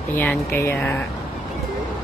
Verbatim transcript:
Ayan, kaya